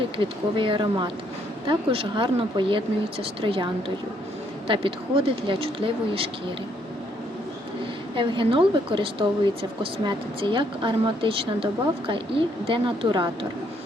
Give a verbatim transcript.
квітковий аромат. Також гарно поєднується з трояндою та підходить для чутливої шкіри. Евгенол використовується в косметиці як ароматична добавка і денатуратор.